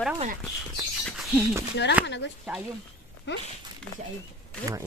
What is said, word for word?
Orang mana? Ini orang mana, Gus? Si Ayum. Hmm? Si Ayum.